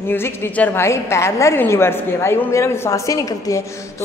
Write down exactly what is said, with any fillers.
Music teacher भाई parallel universe के भाई, वो मेरा विश्वास ही नहीं करती है। तो